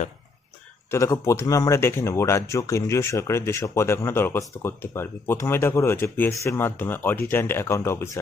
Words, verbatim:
তো দেখো প্রথমে আমরা দেখে নেব রাজ্য কেন্দ্রীয় সরকারের যেসব পদ এখনো দরখাস্ত করতে পারবে। প্রথমে দেখো রয়েছে পিএসসির মাধ্যমে অডিট অ্যান্ড অ্যাকাউন্ট অফিসার,